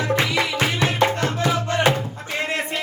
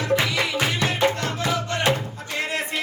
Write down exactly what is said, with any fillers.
(no speech)